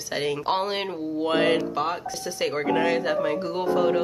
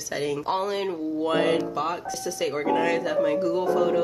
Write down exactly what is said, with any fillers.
setting all in one box just to stay organized. I have my Google Photos,